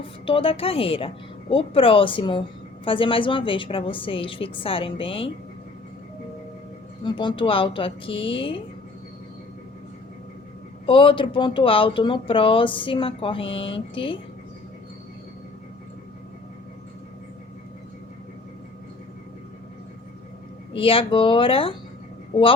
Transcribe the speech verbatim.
toda a carreira. O próximo, fazer mais uma vez para vocês fixarem bem. Um ponto alto aqui. Outro ponto alto no próxima corrente. E agora, o